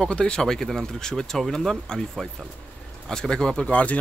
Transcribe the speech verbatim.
পক্ষ থেকে সবাইকে দেন আন্তরিক শুভেচ্ছা অভিনন্দন। আমি ফয়সাল। আজকে দেখো আপনাকে অরিজিনাল